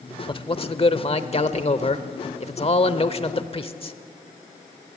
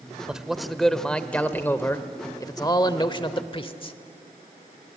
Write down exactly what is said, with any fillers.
But what's the good of my galloping over, if it's all a notion of the priests?